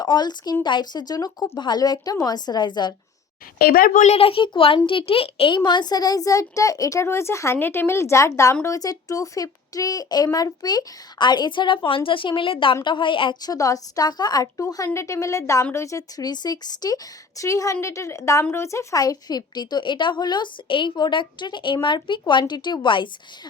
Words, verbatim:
All skin টাইপসের জন্য খুব ভালো একটা ময়শ্চারাইজার। এবার বলে রাখি কোয়ান্টিটি। এই ময়শ্চারাইজারটা এটা রয়েছে হান্ড্রেড এম এল, যার দাম রয়েছে টু ফিফটি এমআরপি। আর এছাড়া পঞ্চাশ এম এলের দামটা হয় একশো দশ টাকা, আর টু হান্ড্রেড এম এলের দাম রয়েছে থ্রি সিক্সটি, থ্রি হান্ড্রেডের দাম রয়েছে ফাইভ ফিফটি। তো এটা হলো এই প্রোডাক্টের এমআরপি কোয়ান্টিটি ওয়াইজ।